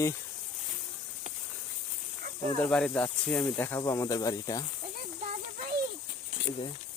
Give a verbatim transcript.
আমাদের বাড়ি যাচ্ছি, আমি দেখাবো আমাদের বাড়িটা। এই যে